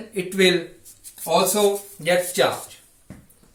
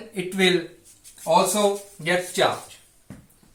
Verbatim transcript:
it will also get charged.